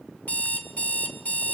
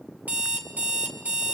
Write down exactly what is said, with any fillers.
(no speech)